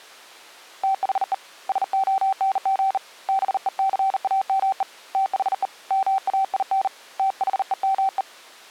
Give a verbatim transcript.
(no speech)